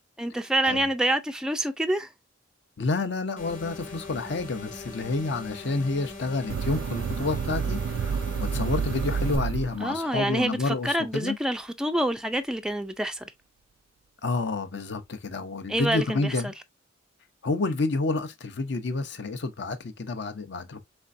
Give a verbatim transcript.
أنت فعلًا يعني ضيّعت فلوس وكده؟ لا، لا، لأ، ولا ضيّعت فلوس ولا حاجة، بس اللي هي علشان هي اشتغلت يوم في الخطوبة بتاعتي، واتصوّرت فيديو حلو عليها مع آه، أصحابي يعني هي وأنا بارقص بتفكّرك وكده. بذكرى الخطوبة والحاجات اللي كانت بتحصل. آه، بالضبط كده، إيه بقى والفيديو اللي كان كمان جم بيحصل؟ هو الفيديو هو لقطة الفيديو دي بس لقيته اتبعت لي كده بعد بعد